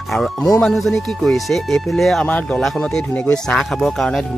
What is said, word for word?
আৰু মোৰ মানুহজনী কি কৰিছে এইফালে আমাৰ দলাখনতে ধুনীয়াকৈ চাহ খাবৰ কাৰণে